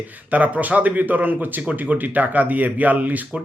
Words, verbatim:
তারা প্রসাদ বিতরণ করছে কোটি কোটি টাকা দিয়ে, বিয়াল্লিশ কোটি